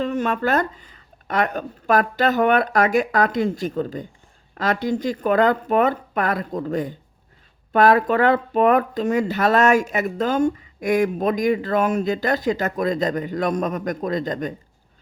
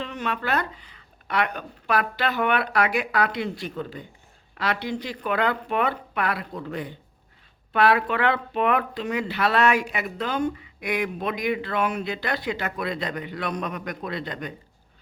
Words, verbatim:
Muffler পাটটা হওয়ার আগে আট ইঞ্চি করবে, আট ইঞ্চি করার পর পার করবে। পার করার পর তুমি ঢালাই একদম এই বডির রং যেটা সেটা করে যাবে, লম্বাভাবে করে যাবে।